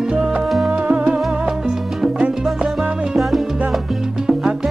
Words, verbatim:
(no speech)